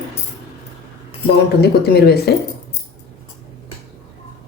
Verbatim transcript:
బాగుంటుంది కొత్తిమీర వేస్తే.